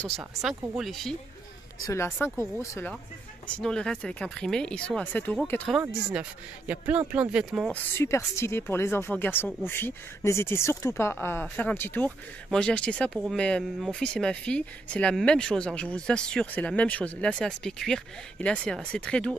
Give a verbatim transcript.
ça. cinq euros les filles. Ceux-là, cinq euros, ceux-là. Sinon, le reste avec imprimé, ils sont à sept euros quatre-vingt-dix-neuf. Il y a plein plein de vêtements super stylés pour les enfants, garçons ou filles. N'hésitez surtout pas à faire un petit tour. Moi, j'ai acheté ça pour mes, mon fils et ma fille. C'est la même chose, hein, je vous assure, c'est la même chose. Là, c'est aspect cuir et là, c'est très doux